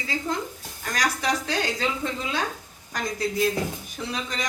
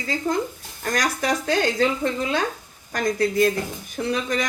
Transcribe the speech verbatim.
দেখুন আমি আস্তে আস্তে এই জলফইগুলা পানিতে দিয়ে দিব সুন্দর করে